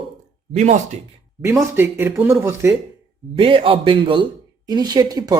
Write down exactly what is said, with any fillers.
বিমস্টেক। বিমস্টেক এর পূর্ণরূপ হচ্ছে বে অফ বেঙ্গল ইনিশিয়েটিভ ফর